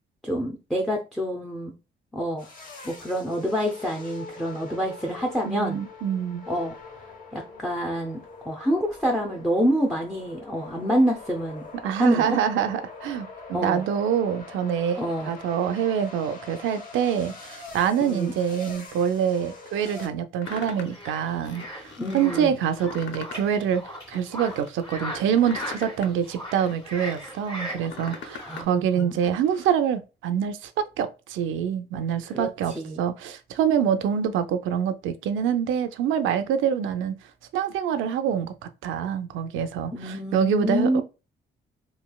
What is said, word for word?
좀 내가 좀 어, 뭐 그런 어드바이스 아닌 그런 어드바이스를 하자면 음. 어, 약간 어, 한국 사람을 너무 많이 어, 안 만났으면 하는 거? 어, 나도 전에 어, 가서 해외에서 그 살 때 나는 음, 이제 원래 교회를 다녔던 사람이니까 현지에 음, 가서도 이제 교회를 갈 수밖에 없었거든. 제일 먼저 찾았던 게 집 다음에 교회였어. 그래서 거기를 이제 한국 사람을 만날 수밖에 없지. 만날 수밖에 그렇지. 없어. 처음에 뭐 도움도 받고 그런 것도 있기는 한데 정말 말 그대로 나는 신앙생활을 하고 온 것 같아. 거기에서 여기보다 음,